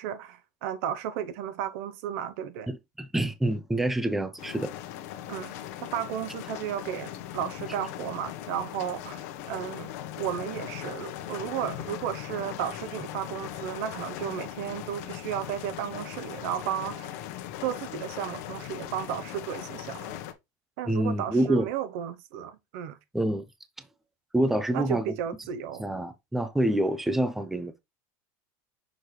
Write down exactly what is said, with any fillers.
是，嗯，导师会给他们发工资嘛，对不对？嗯，应该是这个样子，是的。嗯，他发工资，他就要给老师干活嘛。然后，嗯，我们也是，如果如果是导师给你发工资，那可能就每天都是需要待在办公室里，然后帮做自己的项目，同时也帮导师做一些项目。但如果导师没有工资，嗯嗯，如果导师不发工资，那就比较自由。那那会有学校方给你们？